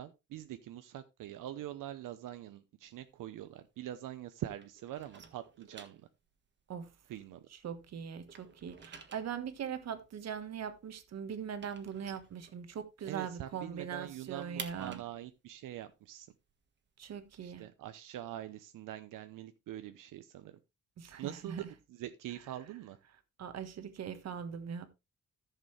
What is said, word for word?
bizdeki musakkayı alıyorlar, lazanyanın içine koyuyorlar. Bir lazanya servisi var ama patlıcanlı, Of, kıymalı. çok iyi, çok iyi. Ay ben bir kere patlıcanlı yapmıştım. Bilmeden bunu yapmışım. Çok Evet, güzel bir sen bilmeden Yunan kombinasyon ya. mutfağına ait bir şey yapmışsın. Çok iyi. İşte aşçı ailesinden gelmelik böyle bir şey sanırım. Nasıldı? Ze- Keyif aldın mı? Aa, aşırı keyif aldım ya.